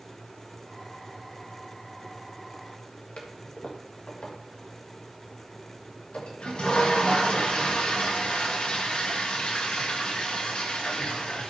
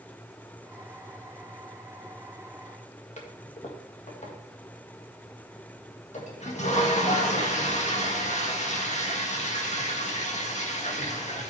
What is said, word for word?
(no speech)